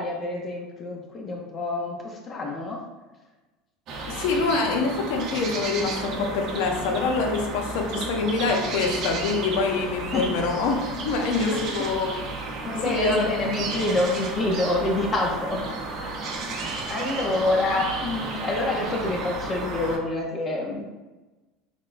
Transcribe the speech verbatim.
per esempio, quindi è un po', un po' strano, no? Sì, no, in effetti anche io sono rimasta un po' perplessa, però la risposta giusta che mi dà è questa, quindi poi mi informerò meglio su... Non so che ordine mi guido, mi guido, vediamo. Allora, allora che cosa vi faccio io ora che...